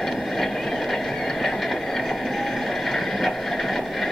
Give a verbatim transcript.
(no speech)